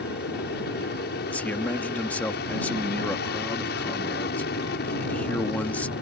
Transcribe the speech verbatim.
as he imagined himself passing near a crowd of comrades, here once